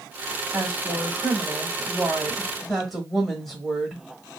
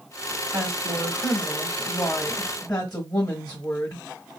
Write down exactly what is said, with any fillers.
As for criminal, why, that's a woman's word.